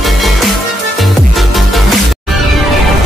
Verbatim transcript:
(no speech)